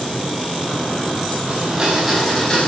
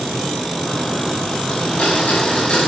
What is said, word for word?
(no speech)